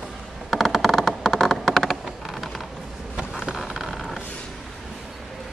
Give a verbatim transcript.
(no speech)